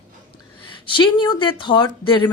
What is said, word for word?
She knew they thought they remembered